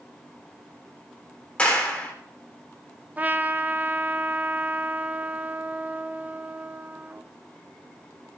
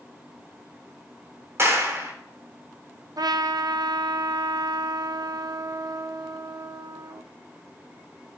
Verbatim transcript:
(no speech)